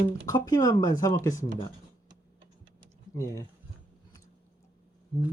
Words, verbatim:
커피만만 사 먹겠습니다. 예.